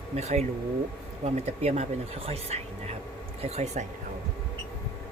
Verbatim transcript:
ไม่ค่อยรู้ว่ามันจะเปรี้ยวมากเป็นค่อยๆใส่นะครับค่อยๆใส่เอา